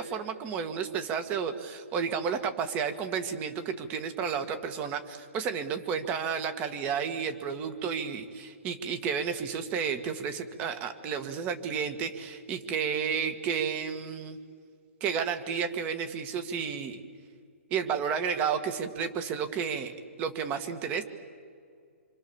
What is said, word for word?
forma como de uno expresarse o, o digamos la capacidad de convencimiento que tú tienes para la otra persona, pues teniendo en cuenta la calidad y el producto y, y, y qué beneficios te, te ofrece, a- a- le ofreces al cliente y qué, qué, mm, qué garantía, qué beneficios y, y el valor agregado que siempre pues es lo que, lo que más interesa.